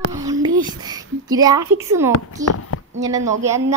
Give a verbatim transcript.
graphics നോക്കി ഇങ്ങനെ നോക്കി